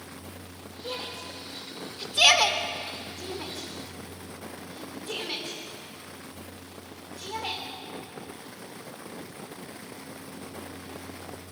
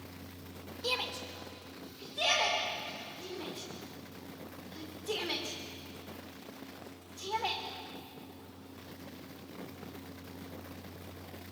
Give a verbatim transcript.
(no speech)